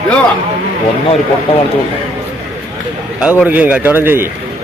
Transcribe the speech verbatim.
ഒന്നോ ഒരു പൊട്ട വളച്ചു അത് കൊടുക്കുകയും കച്ചവടം ചെയ്യും.